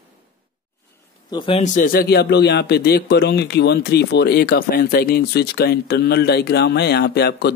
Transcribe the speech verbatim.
तो फ्रेंड्स, जैसा कि आप लोग यहाँ पे देख पा रहे होंगे कि वन थ्री फोर ए का फैन साइक्लिंग स्विच का इंटरनल डायग्राम है। यहाँ पे आपको